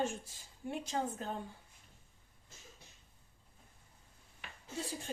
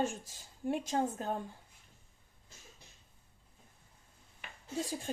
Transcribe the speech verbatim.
J'ajoute mes quinze grammes de sucre